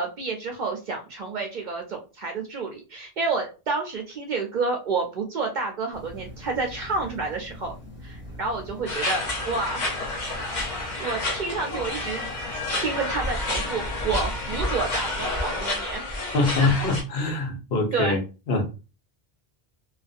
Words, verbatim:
呃，毕业之后想成为这个总裁的助理，因为我当时听这个歌《我不做大哥》好多年，他在唱出来的时候，然后我就会觉得哇，我听上去我一直听着他在重复我不做大哥好多年。OK， 嗯。